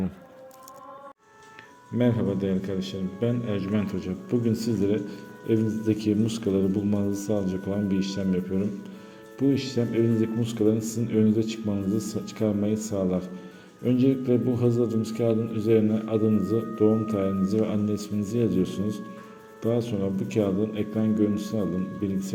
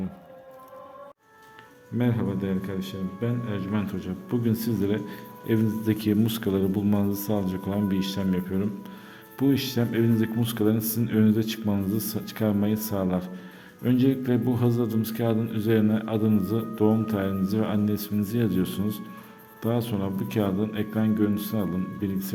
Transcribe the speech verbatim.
Merhaba değerli kardeşlerim, ben Ercüment Hoca. Bugün sizlere evinizdeki muskaları bulmanızı sağlayacak olan bir işlem yapıyorum. Bu işlem evinizdeki muskaların sizin önünüze çıkmanızı çıkarmayı sağlar. Öncelikle bu hazırladığımız kağıdın üzerine adınızı, doğum tarihinizi ve anne isminizi yazıyorsunuz. Daha sonra bu kağıdın ekran görüntüsünü alın, bilgisayar